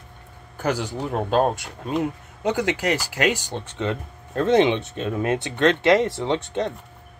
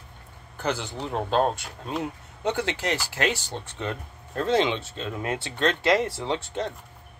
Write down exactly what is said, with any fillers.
because it's literal dog shit. I mean, look at the case. Case looks good. Everything looks good. I mean, it's a good case. It looks good.